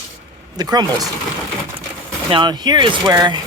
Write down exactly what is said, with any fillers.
the crumbles. Now, here is where